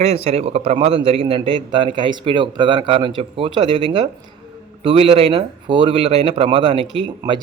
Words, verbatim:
ఎక్కడైనా సరే ఒక ప్రమాదం జరిగిందంటే దానికి హై స్పీడ్ ఒక ప్రధాన కారణం చెప్పుకోవచ్చు. అదేవిధంగా టూ వీలర్ అయినా ఫోర్ వీలర్ అయినా ప్రమాదానికి మధ్య